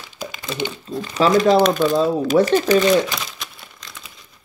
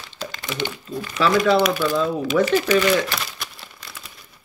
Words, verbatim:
comment down below, what's your favorite